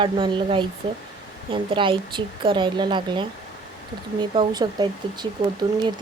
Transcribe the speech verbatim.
काढून आणलं गाईचं. त्यानंतर आई चीक करायला लागल्या. तर तुम्ही पाहू शकता इथे चीक ओतून घेतलं.